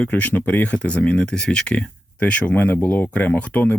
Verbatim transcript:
виключно приїхати замінити свічки. Те, що в мене було окремо. Хто не